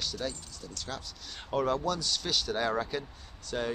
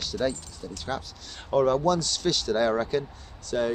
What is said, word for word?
today, steady scraps. Or about one fish today, I reckon. So